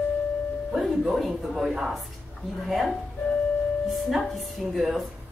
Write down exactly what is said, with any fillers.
"Where are you going?" the boy asked. "Need help?" He snapped his fingers